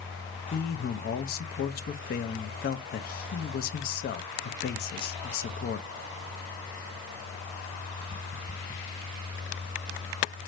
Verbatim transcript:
He whom all supports were failing felt that he was himself the basis of support.